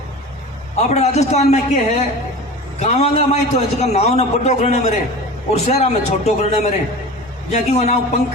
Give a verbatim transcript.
अपने राजस्थान में क्या है, गाँव में तो गाँव ने बड़ो करने मेरे और शहर में छोटो करने मेरे, जहाँ की नाम पंख